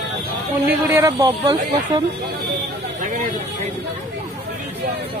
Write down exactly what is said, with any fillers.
उन्नी गुड़िया बबल्स पसंद